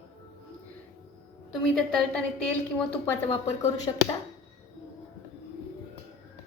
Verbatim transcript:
तुम्ही इथे तळताना तेल किंवा तुपाचा वापर करू शकता.